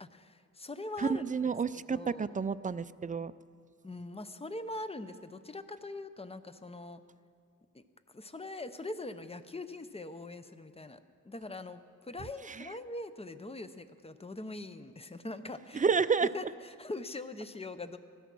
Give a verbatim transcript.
あ、それはある感じのんですけ押し方かとど、思ったんですけど。うん、まあそれもあるんですけど、どちらかというとなんかそのいそれそれぞれの野球人生を応援するみたいな。だからあのプライプライベートでどういう性格とかどうでもいいんですよね。なんか不祥事しようがど